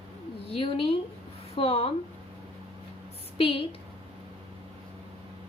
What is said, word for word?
uniform speed